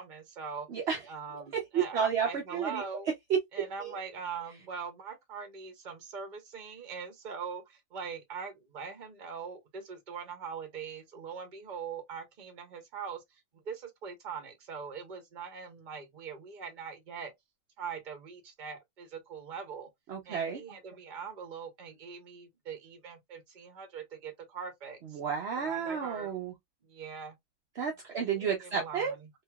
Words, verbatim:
And so, Yeah. um, You I saw I'm the like, opportunity. "Hello?" And I'm like, um, "Well, my car needs some servicing." And so, like, I let him know this was during the holidays. Lo and behold, I came to his house. This is platonic, so it was nothing like where we had not yet tried to reach that physical level. And Okay. he handed me an envelope and gave me the even fifteen hundred to get the car fixed. And I was like, "All right." Wow. Yeah. But, That's cra and did you he gave me a accept lot of it? money.